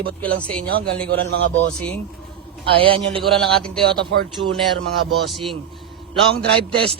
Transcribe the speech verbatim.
Ibot ko lang sa inyo, hanggang likuran mga bossing. Ayan yung likuran ng ating Toyota Fortuner mga bossing. Long drive test